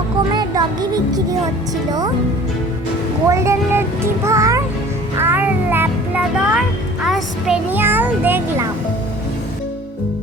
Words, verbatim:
রকমের ডগি বিক্রি হচ্ছিল, গোল্ডেন রিট্রিভার আর ল্যাব্রাডর আর স্পেনিয়াল দেখলাম।